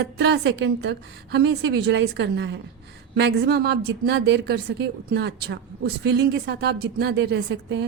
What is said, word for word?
सत्रह सेकंड तक हमें इसे विजुलाइज करना है। मैक्सिमम आप जितना देर कर सके उतना अच्छा, उस फीलिंग के साथ आप जितना देर रह सकते हैं